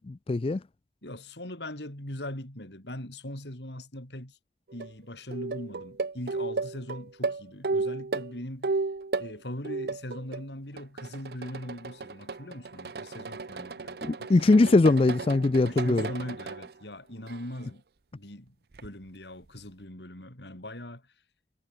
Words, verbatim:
Peki. Ya sonu bence güzel bitmedi. Ben son sezon aslında pek e, başarılı bulmadım. İlk altı sezon çok iyiydi. Özellikle benim e, favori sezonlarımdan biri o Kızıl Düğün'ün olduğu sezon. Hatırlıyor musun? Bir sezon finali. Üçüncü sezondaydı sanki diye Üçüncü hatırlıyorum. sonuydu, evet. Ya inanılmaz bir bölümdü ya o Kızıl Düğün bölümü. Yani bayağı